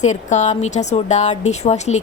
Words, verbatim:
सिरका, मीठा soda, dish wash